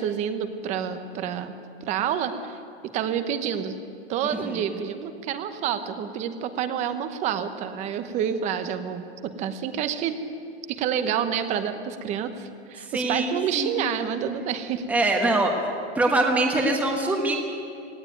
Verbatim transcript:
indo para a aula e estava me pedindo, todo uhum. dia, pedindo, eu quero uma flauta, vou pedir do Papai Noel uma flauta. Aí eu fui lá, já vou botar assim, que eu acho que fica legal, né, para dar para as crianças. Sim, os pais vão me xingar, mas tudo bem. É, não, provavelmente eles vão sumir